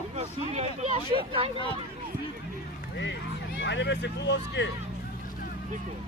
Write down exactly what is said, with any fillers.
Ajde, Kulovski.